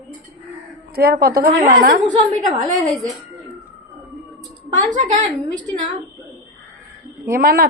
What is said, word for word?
তুই আর কত খাবি মানা? মুসাম্বিটা ভালোই হয়েছে। পাঁচটা কেন মিষ্টি না? হে মানা